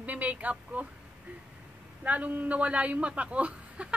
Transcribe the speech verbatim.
May makeup ko. Lalong nawala yung mata ko.